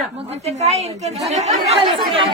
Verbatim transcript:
Monte cae el que